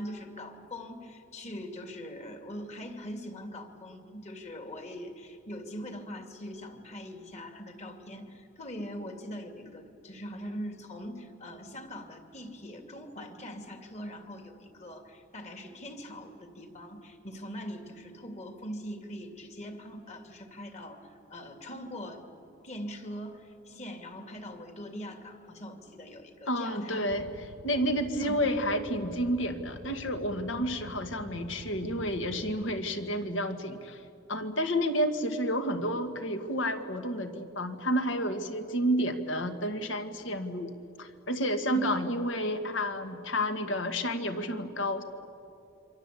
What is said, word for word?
就是港风去，就是我还很喜欢港风，就是我也有机会的话去想拍一下他的照片。特别我记得有一个，就是好像是从呃香港的地铁中环站下车，然后有一个大概是天桥的地方，你从那里就是透过缝隙可以直接拍呃就是拍到呃穿过电车线，然后拍到维多利亚港，好像我记得有一个这样嗯，的。对，那那个机位还挺经典的，但是我们当时好像没去，因为也是因为时间比较紧。嗯，但是那边其实有很多可以户外活动的地方，他们还有一些经典的登山线路，而且香港因嗯为啊，它那个山也不是很高，